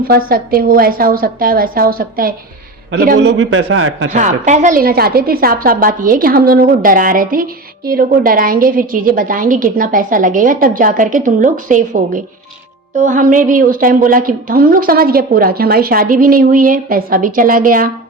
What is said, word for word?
फंस सकते हो, ऐसा हो सकता है, वैसा हो सकता है। मतलब वो लोग भी पैसा ऐंठना चाहते हाँ, थे। पैसा लेना चाहते थे। साफ साफ बात ये है कि हम दोनों को डरा रहे थे कि ये लोग को डराएंगे, फिर चीज़ें बताएंगे, कितना पैसा लगेगा, तब जा करके तुम लोग सेफ होगे। तो हमने भी उस टाइम बोला कि हम लोग समझ गए पूरा कि हमारी शादी भी नहीं हुई है, पैसा भी चला गया।